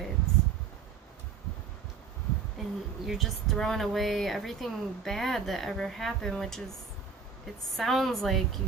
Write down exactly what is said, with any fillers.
And you're just throwing away everything bad that ever happened, which is, it sounds like you